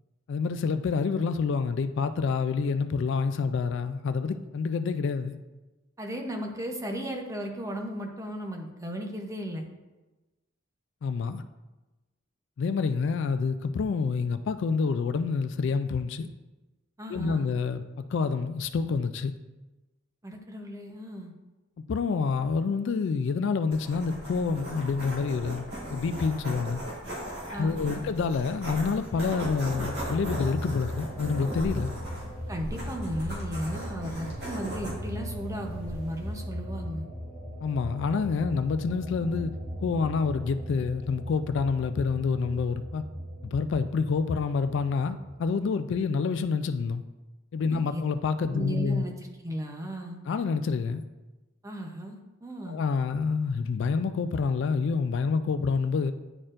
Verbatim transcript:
அதேமாரி சில பேர் அறிவுரைலாம் சொல்லுவாங்க. "டேய் பாத்துடா, வெளிய எண்ணெய் பொருள்லாம் வாங்கி சாப்பிடாதடா." அத பத்தி கண்டுக்கிறதே கிடையாது. அது நமக்கு சரியா இருக்கிற வரைக்கும் உடம்பு மட்டும் நம்ம கவனிக்கிறதே இல்ல. ஆமா. அதே மாரிங்க, அதுக்கப்புறம் எங்க அப்பாவுக்கு வந்து ஒரு உடம்பு நிலை சரியாம போணுச்சு. ஆஹா! அந்த பக்கவாதம், ஸ்ட்ரோக் வந்துச்சு. அட கடவுளே! ஆ. அப்புறம் அவர் வந்து எதனால வந்துச்சுன்னா, அந்த கோவம் அப்படின்ற மாரி ஒரு பிபின்னு சொல்லுவாங்க. ஆ. அது இருக்கிறதால, அதனால பல விளைவுகள் இருக்கு போல இருக்கு. அது நம்மளுக்கு தெரியல. கண்டிப்பாங்க. ஏன்னா ரத்தம் வந்து எப்படிலாம் சூடாகுங்கிற மாரிலாம் சொல்லுவாங்க. ஆமா. ஆனாங்க நம்ம சின்ன வயசுல வந்து கோவம் ஆனா ஒரு கெத்து. நம்ம கோவப்பட்டா நம்மள பேர வந்து ஒரு நம்ம ஒரு "பா பாருப்பா எப்படி கோவப்படுறான் பாருப்பான்னா" அது வந்து ஒரு பெரிய நல்ல விஷயம்னு நெனச்சுட்டு இருந்தோம். எப்படின்னா நீங்க மத்தவங்கள நீங்க பார்க்கறதுக்கு என்ன நெனச்சிருக்கீங்களா? நானும் நெனச்சிருக்கேன். ஆஹா! ஆ. ஆ பயங்கரமா கோவப்படுறான்ல, ஐயோ! அவன் பயங்கரமா கோவப்படுவான்னும்போது